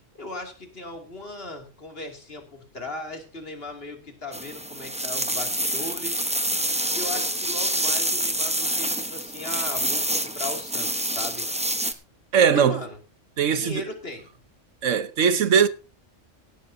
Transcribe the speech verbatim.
Eu acho que tem alguma conversinha por trás, que o Neymar meio que tá vendo como é que tá os bastidores. E eu acho que logo mais o Neymar não tem tipo assim, ah, vou comprar o Santos, sabe? É, Porque, não, mano, tem esse, dinheiro tem. é, tem esse, de-